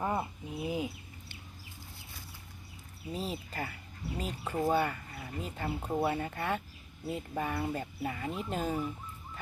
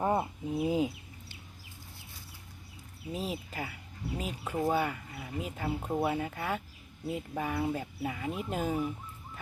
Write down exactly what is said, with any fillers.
ก็มีมีดค่ะมีดครัวมีดทำครัวนะคะมีดบางแบบหนานิดนึง